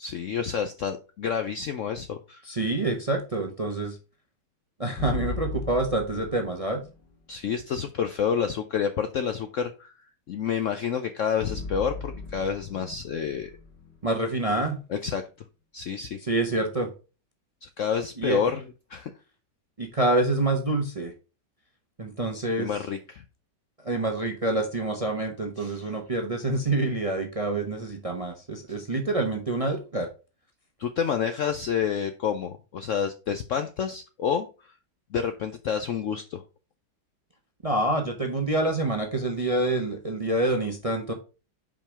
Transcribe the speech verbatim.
Sí, o sea, está gravísimo eso. Sí, exacto. Entonces, a mí me preocupa bastante ese tema, ¿sabes? Sí, está súper feo el azúcar y aparte el azúcar, y me imagino que cada vez es peor porque cada vez es más... eh, Más refinada. exacto, sí, sí. Sí, es cierto. O sea, cada vez es Y, peor y, y cada vez es más dulce. y más Entonces, rica. hay más rica, lastimosamente. Entonces uno pierde sensibilidad y cada vez necesita más. Es, es literalmente una droga. ¿Tú te manejas eh, cómo? O sea, ¿te espantas o de repente te das un gusto? No, yo tengo un día a la semana que es el día del el día hedonista.